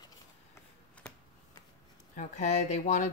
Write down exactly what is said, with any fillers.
Okay, they want to